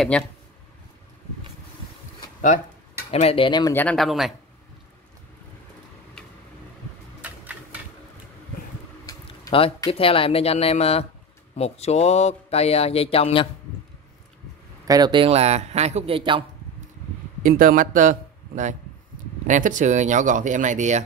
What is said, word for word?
đẹp nha. Rồi em này để anh em mình giá năm trăm luôn này. Rồi tiếp theo là em lên cho anh em một số cây dây trong nha. Cây đầu tiên là hai khúc dây trong Intermaster. Đây anh em thích sự nhỏ gọn thì em này thì